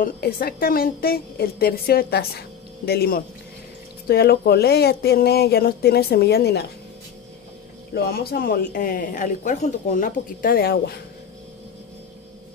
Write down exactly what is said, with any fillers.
Exactamente el tercio de taza de limón. Esto ya lo colé, ya tiene, ya no tiene semillas ni nada. Lo vamos a, mol, eh, a licuar junto con una poquita de agua.